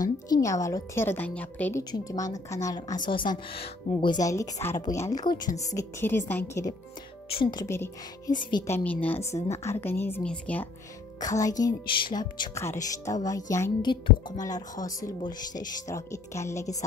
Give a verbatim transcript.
Eng avvalo teridan gapiraylik, chunki meni kanalim asosan go'zallik, sari bo'yanlik uchun sizga teringizdan kelib tushuntirib beray. S vitamini sizni organizmingizga kollagen ishlab chiqarishda va yangi to'qimalar hosil bo'lishda ishtirok etganligi